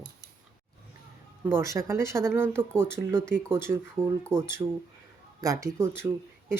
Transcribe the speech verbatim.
বর্ষাকালে সাধারণত কচুরলতি, কচুর ফুল, কচু, গাঁটি কচু